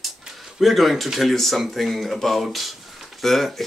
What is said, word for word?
We are going to tell you something about the